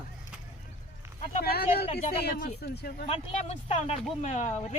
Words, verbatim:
అట్లా మంటలే ముంచుతా ఉన్నాడు భూమి